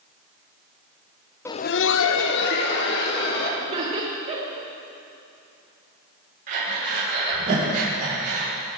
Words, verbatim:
(no speech)